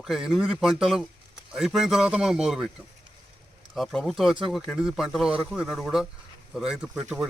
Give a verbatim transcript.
ఒక ఎనిమిది పంటలు అయిపోయిన తర్వాత మనం మొదలుపెట్టాం. ఆ ప్రభుత్వం వచ్చిన ఒక ఎనిమిది పంటల వరకు ఎన్నడూ కూడా రైతు పెట్టుబడి